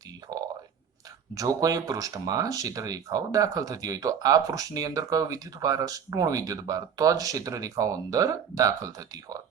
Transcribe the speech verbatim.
થતી હોય, જો કોઈ પૃષ્ઠમાં ક્ષેત્ર રેખાઓ દાખલ થતી હોય તો આ પૃષ્ઠની અંદર કયો વિદ્યુત ભાર હશે? ઋણ વિદ્યુત ભાર, તો જ ક્ષેત્ર રેખાઓ અંદર દાખલ થતી હોય.